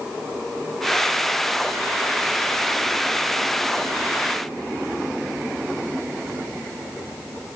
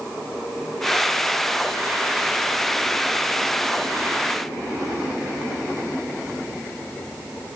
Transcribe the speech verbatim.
(no speech)